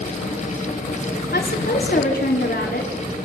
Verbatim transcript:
I suppose so, returned the rabbit.